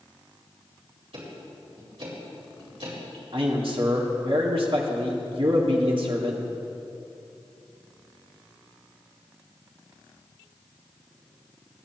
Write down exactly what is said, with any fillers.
I am, sir, very respectfully, your obedient servant.